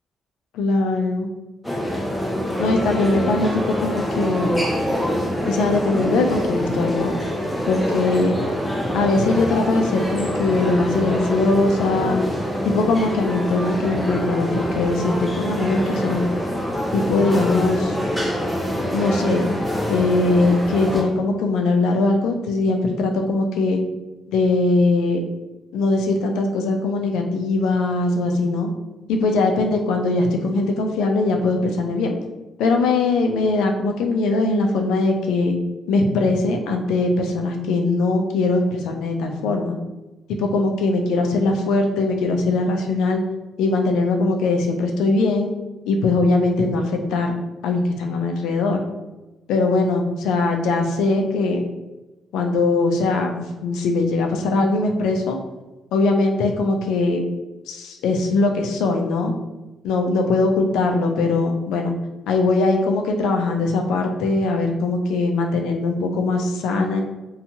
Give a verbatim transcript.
Claro. Ay, también me pasa un poco porque quizás depender de quién estoy. Porque a veces yo trato de ser como que más silenciosa, tipo como que me importa que no me cuenten, que dicen cosas que son tipo, digamos, no sé, eh, que tienen como que un mal hablar o algo, entonces siempre trato como que de no decir tantas cosas como negativas o así, ¿no? Y pues ya depende, cuando ya estoy con gente confiable, ya puedo expresarme bien. Pero me, me da como que miedo en la forma de que me exprese ante personas que no quiero expresarme de tal forma. Tipo como que me quiero hacer la fuerte, me quiero hacer la racional y mantenerme como que siempre estoy bien y pues obviamente no afectar a los que están a mi alrededor. Pero bueno, o sea, ya sé que cuando, o sea, si me llega a pasar algo y me expreso, obviamente es como que s- es lo que soy, ¿no? No, no puedo ocultarlo, pero bueno, ahí voy ahí como que trabajando esa parte, a ver como que mantenerme un poco más sana